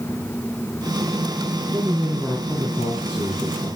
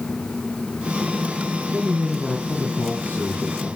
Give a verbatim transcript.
Ten minutes are coming off, so